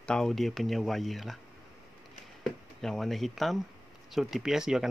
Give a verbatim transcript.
tahu dia punya wire lah. Yang warna hitam, so T P S dia akan